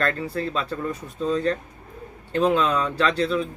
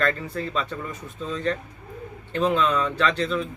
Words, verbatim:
গাইডেন্সে বাচ্চাগুলো সুস্থ হয়ে যায় এবং যার যেহেতু